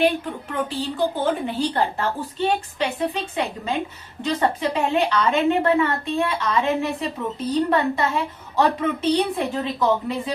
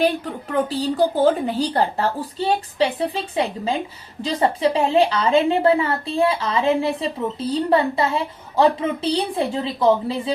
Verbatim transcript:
protein को code नहीं करता, उसकी एक स्पेसिफिक सेगमेंट जो सबसे पहले आरएनए बनाती है, आरएनए से प्रोटीन बनता है और प्रोटीन से जो रिकॉग्निजिबल